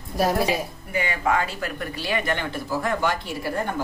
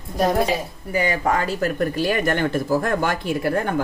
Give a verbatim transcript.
இந்த ஆடி பருப்பு இருக்கு இல்லையா, ஜலம் விட்டது போக பாக்கி இருக்கிறத நம்ம